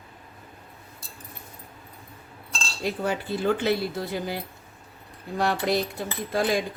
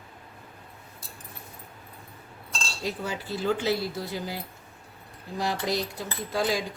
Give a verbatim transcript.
એક વાટકી લોટ લઈ લીધો છે મેં. એમાં આપણે એક ચમચી તલ એડ